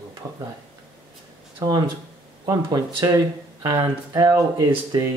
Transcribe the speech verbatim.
We'll pop that times one point two, and L is the